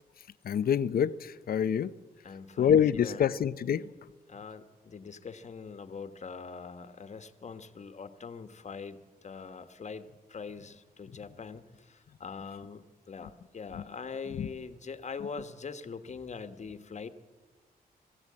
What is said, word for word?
I'm doing good. How are you? I'm What are fine we here. discussing today? Uh, the discussion about uh, a responsible autumn flight, uh, flight price to Japan. Um, yeah, yeah. I, ju- I was just looking at the flight